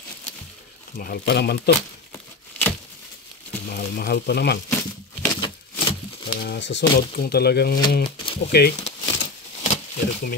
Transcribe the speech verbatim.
Mahal pa naman to. Mahal-mahal pa naman. Para sa sunod, kung talagang okay, i-recommend